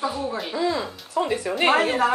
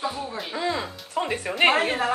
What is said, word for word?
た方がいい。うん、そうですよね。